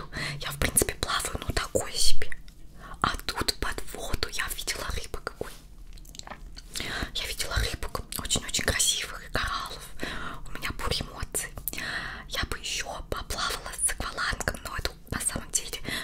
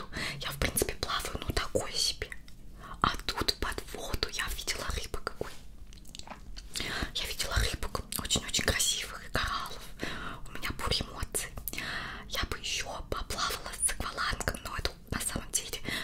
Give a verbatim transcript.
Я, в принципе, плаваю, но такой себе. А тут под воду я видела рыбок. Ой. Я видела рыбок очень-очень красивых и кораллов. У меня буря эмоций. Я бы еще поплавала с аквалангом, но это на самом деле